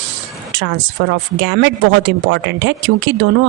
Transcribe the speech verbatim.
transfer of gamete बहुत important है क्योंकि दोनों